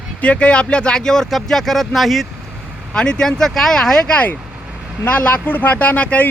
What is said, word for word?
ते काही आपल्या जागेवर कब्जा करत नाहीत आणि त्यांचं काय आहे काय, ना लाकूड फाटा ना काही